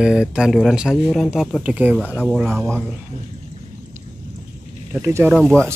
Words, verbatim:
eh, tanduran sayuran apa dikewak lawo-lawo. Jadi cara buat